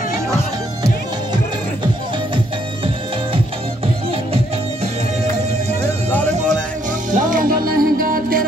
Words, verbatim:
(no speech)